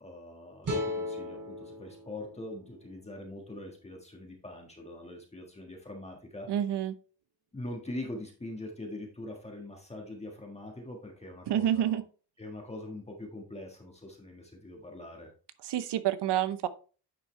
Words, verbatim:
Uhm, io ti consiglio appunto se fai sport di utilizzare molto la respirazione di pancia, la la respirazione diaframmatica. Mh-mh. Non ti dico di spingerti addirittura a fare il massaggio diaframmatico perché è una cosa è una cosa un po' più complessa, non so se ne hai mai sentito parlare. Sì, sì, perché me l'han fa